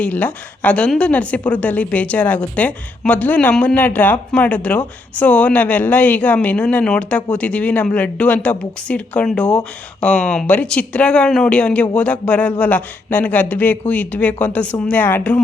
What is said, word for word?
ಇಲ್ಲ. ಅದೊಂದು ನರಸೀಪುರದಲ್ಲಿ ಬೇಜಾರಾಗುತ್ತೆ. ಮೊದಲು ನಮ್ಮನ್ನು ಡ್ರಾಪ್ ಮಾಡಿದ್ರು. ಸೊ ನಾವೆಲ್ಲ ಈಗ ಮೆನುನ ನೋಡ್ತಾ ಕೂತಿದ್ದೀವಿ. ನಮ್ಮ ಲಡ್ಡು ಅಂತ ಬುಕ್ಸ್ ಇಟ್ಕೊಂಡು ಬರೀ ಚಿತ್ರಗಳು ನೋಡಿ ಅವನಿಗೆ ಓದೋಕ್ಕೆ ಬರಲ್ವಲ್ಲ, ನನಗೆ ಅದು ಬೇಕು ಇದು ಬೇಕು ಅಂತ ಸುಮ್ಮನೆ ಆರ್ಡ್ರು